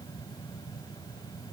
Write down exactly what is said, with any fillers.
(no speech)